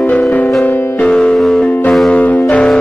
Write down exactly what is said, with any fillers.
(no speech)